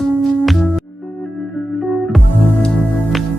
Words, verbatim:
(no speech)